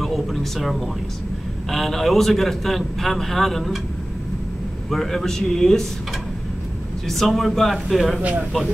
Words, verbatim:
opening ceremonies. And I also got to thank Pam Hannon, wherever she is. She's somewhere back there. But